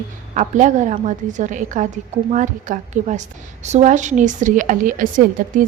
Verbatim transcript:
आपल्या घरामध्ये जर एखादी कुमारिका किंवा सुवासिनी स्त्री आली असेल तर ती